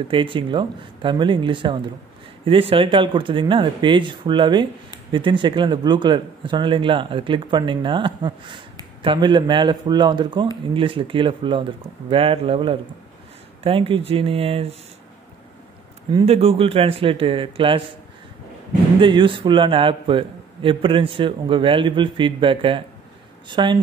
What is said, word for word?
தேய்ச்சிங்களோ தமிழ் இங்கிலீஷாக வந்துடும். இதே select all கொடுத்துட்டிங்கன்னா அந்த பேஜ் ஃபுல்லாகவே வித்தின் செகண்டில் அந்த ப்ளூ கலர் சொன்ன இல்லைங்களா, அது கிளிக் பண்ணிங்கன்னா தமிழில் மேலே ஃபுல்லாக வந்திருக்கும், இங்கிலீஷில் கீழே ஃபுல்லாக வந்திருக்கும். வேறு லெவலாக இருக்கும். Thank you genius. இந்த கூகுள் டிரான்ஸ்லேட்டு கிளாஸ், இந்த யூஸ்ஃபுல்லான ஆப்பு எப்படி இருந்துச்சு, உங்கள் வேல்யூபிள் ஃபீட்பேக்கை ஷைன்